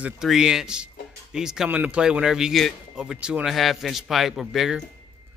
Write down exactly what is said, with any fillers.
The three inch. These come into play whenever you get over two and a half inch pipe or bigger.